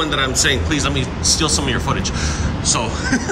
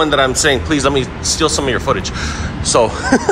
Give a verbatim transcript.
that I'm saying, please let me steal some of your footage. So